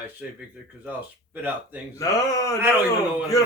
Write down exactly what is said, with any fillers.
I say, Victor, because I'll spit out things. No, no, I don't even know what